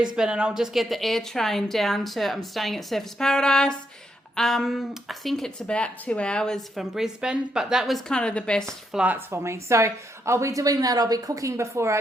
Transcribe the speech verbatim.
Brisbane, and I'll just get the air train down to, I'm staying at Surfers Paradise. Um, I think it's about two hours from Brisbane, but that was kind of the best flights for me. So I'll be doing that. I'll be cooking before I